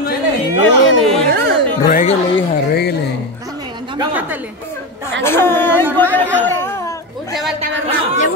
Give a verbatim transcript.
Ruéguele, hija, ruéguele. Dale, andame, cátale. Usted va a estar